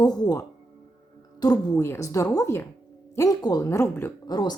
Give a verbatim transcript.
кого турбує здоров'я, я ніколи не роблю розклад